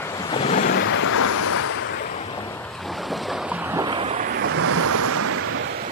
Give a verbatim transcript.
(no speech)